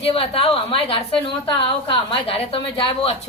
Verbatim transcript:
ये बताओ हमारे घर से नौता आओ का हमारे घर तुम्हें जाए वो अच्छा